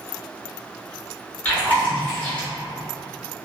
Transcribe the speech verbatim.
(no speech)